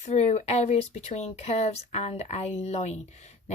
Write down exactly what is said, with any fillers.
through areas between curves and a line.